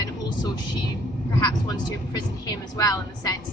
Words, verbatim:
and also she perhaps wants to imprison him as well, in the sense